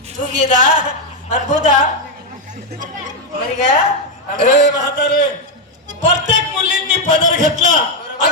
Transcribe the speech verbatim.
तूगिदा अनभूता मरिगा ए म्हातारे प्रत्येक मुलींनी पदर घेतला